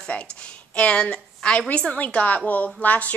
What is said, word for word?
Perfect. And I recently got, well, last year